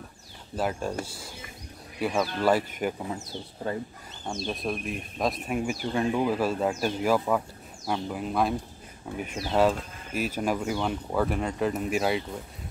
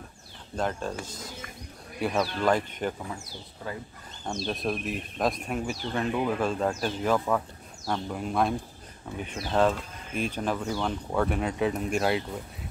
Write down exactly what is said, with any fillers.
that is, you have like, share, comment, subscribe, and this is the best thing which you can do, because that is your part, I'm doing mine, and we should have each and every one coordinated in the right way.